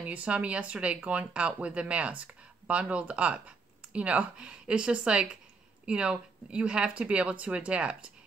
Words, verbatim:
And you saw me yesterday going out with the mask, bundled up. You know, it's just like, you know, you have to be able to adapt.